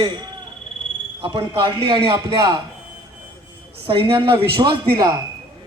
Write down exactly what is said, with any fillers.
आपण काढली आणि आपल्या सैन्यांना विश्वास दिला